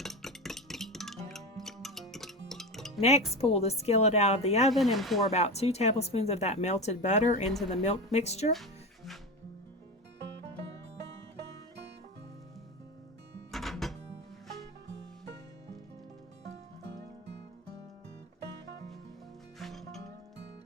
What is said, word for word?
Next, pull the skillet out of the oven and pour about two tablespoons of that melted butter into the milk mixture.